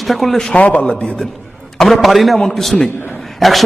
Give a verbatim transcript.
চেষ্টা করলে সব আল্লাহ দিয়ে দেন। আমরা পারি না এমন কিছু নেই। একশো